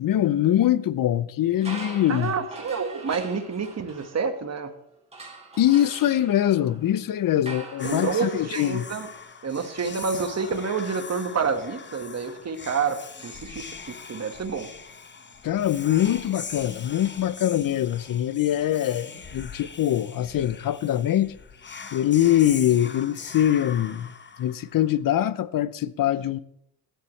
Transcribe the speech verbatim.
Meu, muito bom. Que ele... Ah, sim, é o Mike Mickey Mickey dezessete, né? Isso aí mesmo, isso aí mesmo. Eu não, assisti ainda, eu não assisti ainda, mas eu sei que é do mesmo diretor do Parasita, e daí eu fiquei, cara, preciso assistir isso aqui, porque deve ser bom. Cara, muito bacana, muito bacana mesmo, assim, ele é, ele, tipo, assim, rapidamente, ele, ele, se, ele se candidata a participar de um